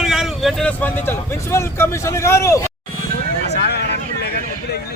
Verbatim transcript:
వెంటనే స్పందించాలి. Municipal commissioner గారు